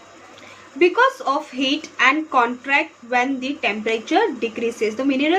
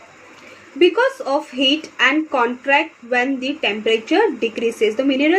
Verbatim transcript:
because of heat and contract when the temperature decreases. The mineral